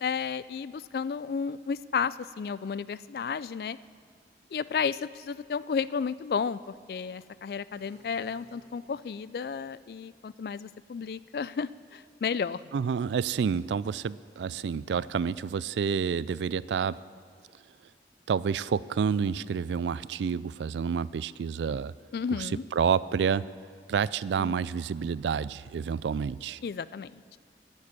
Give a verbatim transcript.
eh, ir buscando um um espaço, assim, em alguma universidade, né. E eu para isso eu preciso ter um currículo muito bom, porque essa carreira acadêmica ela é um tanto concorrida e quanto mais você publica, melhor. Aham, é sim, então você, assim, teoricamente você deveria estar talvez focando em escrever um artigo, fazendo uma pesquisa por si Uhum. própria, para te dar mais visibilidade, eventualmente. Exatamente.